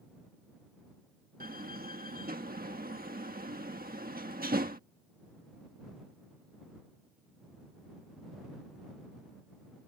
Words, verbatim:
(no speech)